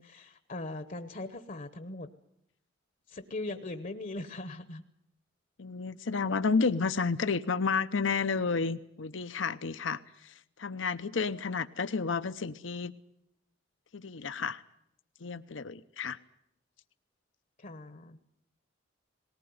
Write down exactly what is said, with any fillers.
เอ่อ การใช้ภาษาทั้งหมด สกิลอย่างอื่นไม่มี เลยค่ะ อืม แสดงว่าต้องเก่งภาษาอังกฤษมาก ๆ แน่ ๆ เลย อุ๊ย ดีค่ะ ๆ ทำงานที่ตัวเองถนัด ก็ถือว่าเป็นสิ่งที่ ที่ดีแหละค่ะ เยี่ยมไปเลยค่ะ ค่ะ